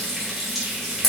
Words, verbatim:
(no speech)